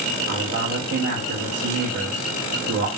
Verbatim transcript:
Although the pinnacle is neither rock